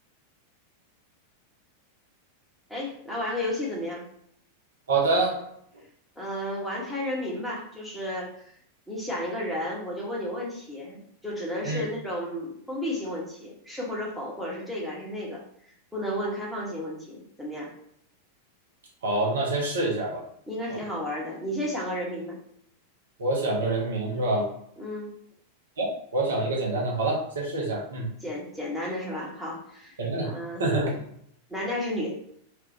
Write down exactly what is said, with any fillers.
哎，来玩个游戏怎么样？好的，嗯、玩猜人名吧，就是你想一个人，我就问你问题，就只能是那嗯，种封闭性问题，是或者否，或者是这个还是那个，不能问开放性问题，怎么样？好，那先试一下吧。应该挺好玩的。你先想个人名吧。我想个人名是吧？嗯，我想一个简单的，好了，先试一下。嗯，简简单的是吧？好，简单的。嗯、男的还是女的？